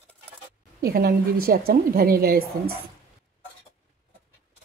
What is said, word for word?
এখানে আমি দিয়ে দিচ্ছি এক চামচ ভ্যানিলা এসেন্স।